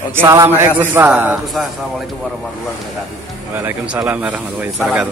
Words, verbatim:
Oke, salam Kuspa. Assalamualaikum warahmatullahi wabarakatuh. Waalaikumsalam warahmatullahi wabarakatuh.